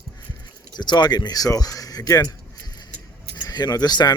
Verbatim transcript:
to target me. So again, you know, this time